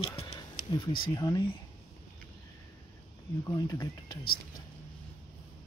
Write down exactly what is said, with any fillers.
If we see honey, you're going to get to taste it.